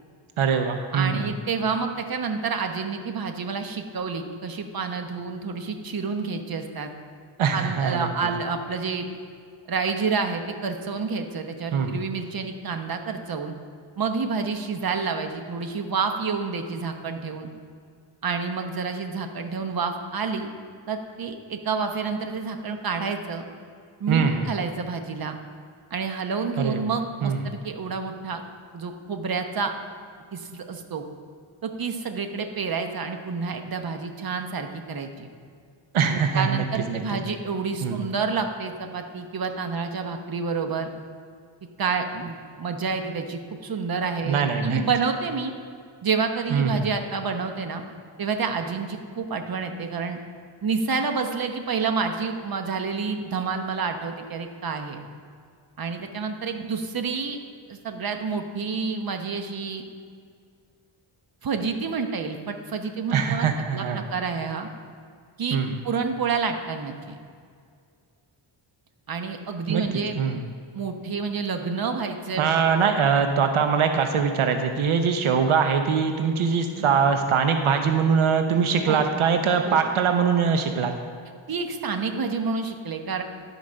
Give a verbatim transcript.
अरे वाह! हं, हं, आणि हं. तेव्हा मग त्याच्यानंतर आजींनी ती भाजी मला शिकवली, की कशी पानं धुवून थोडीशी चिरून घ्यायची असतात. कांद अ, अरे वाह! आलं आपलं जे राई जिरं आहे ते करचवून घ्यायचं. त्याच्यावर हं, हं. हिरवी मिरची आणि कांदा करचवून, मग ही भाजी शिजायला लावायची. थोडीशी वाफ येऊन द्यायची झाकण ठेवून आणि मग जराशी झाकण ठेवून वाफ आली, तर ती एका वाफेनंतर ते झाकण काढायचं. मीठ हं, हं. घालायचं भाजीला आणि हलवून अरे घेऊन वाह! मग हं, हं. मस्तपैकी एवढा मोठा जो खोबऱ्याचा किस असतो, तो किस सगळीकडे पेरायचा आणि पुन्हा एकदा भाजी छान सारखी करायची. त्यानंतर नक्कीच, ती नक्कीच. भाजी एवढी हं. सुंदर लागते चपाती किंवा तांदळाच्या भाकरीबरोबर, की काय म मजा येते त्याची, खूप सुंदर आहे. नाही, नाही. आणि नक्की. बनवते मी. जेव्हा कधी ही हं, हं. भाजी आता बनवते ना, तेव्हा त्या आजींची खूप आठवण येते. कारण निसायला बसलं की पहिलं माझी म झालेली धमाल मला आठवते, की अरे काय हे? आणि त्याच्यानंतर एक दुसरी सगळ्यात मोठी माझी अशी फजिती म्हणता येईल. पण फजिती म्हणतो ना त्यातला प्रकार आहे हा, की हं, हं. पुरणपोळ्या लाटण्याची. आणि अगदी म्हणजे नक्कीच. हं. मोठे म्हणजे लग्न व्हायचंय अ, वगैरे. नाही अ, तो आता मला एक असं विचारायचं आहे, की हे जी शेवगा आहे, ती तुमची जी सा स्थानिक भाजी म्हणून अ, तुम्ही हो, शिकलात का एक अ, हो. पाककला म्हणून अ, शिकलात? ती एक स्थानिक भाजी म्हणून शिकले. कारण